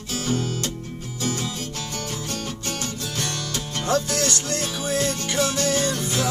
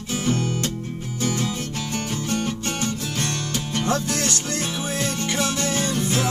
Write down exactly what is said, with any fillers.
of this liquid coming from